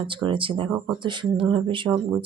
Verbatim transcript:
কাজ করেছে। দেখো কত সুন্দরভাবে সব